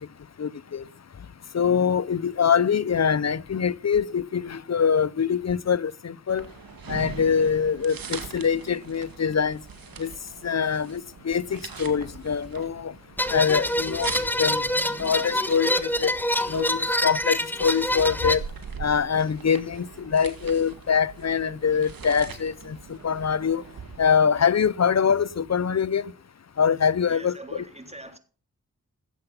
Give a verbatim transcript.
take a few decades. So in the early uh, nineteen eighties, if it, uh, video games were simple and uh, uh, pixelated with designs, with uh, with basic stories, uh, no, uh, no, um, no other stories, with, uh, no complex stories were there. Uh, and gamings like uh, Pac-Man and uh, Tetris and Super Mario. Uh, have you heard about the Super Mario game, or have you ever Yes, about played? it's